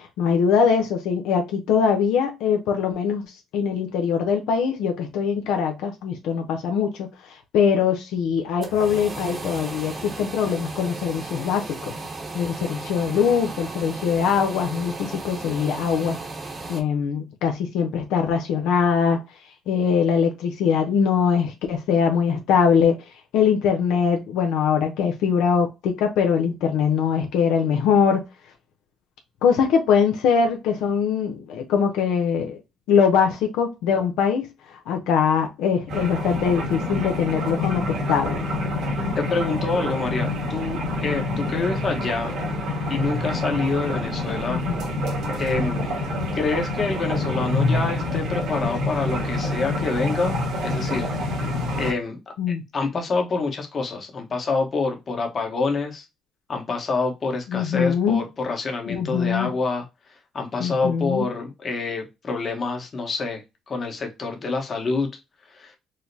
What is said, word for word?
No hay duda de eso, sí. Eh, Aquí todavía, eh, por lo menos en el interior del país, yo que estoy en Caracas, y esto no pasa mucho, pero sí hay problemas, hay todavía existen problemas con los servicios básicos, el servicio de luz, el servicio de agua, es muy difícil conseguir agua, em, casi siempre está racionada, eh, la electricidad no es que sea muy estable, el internet, bueno, ahora que hay fibra óptica, pero el internet no es que era el mejor. Cosas que pueden ser, que son eh, como que lo básico de un país, acá es, es bastante difícil de tenerlo como que estable. Te pregunto algo, María. Tú, eh, tú que vives allá y nunca has salido de Venezuela, em, ¿crees que el venezolano ya esté preparado para lo que sea que venga? Es decir, em, Mm, han pasado por muchas cosas, han pasado por, por apagones, han pasado por escasez, ujú, por, por racionamiento de ujú, agua, han pasado ujú, por eh, problemas, no sé, con el sector de la salud.